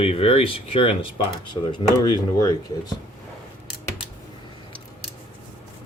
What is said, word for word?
Be very secure in this box, so there's no reason to worry, kids.